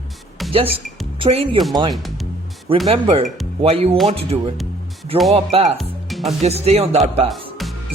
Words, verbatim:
Just train your mind. Remember why you want to do it. Draw a path and just stay on that path.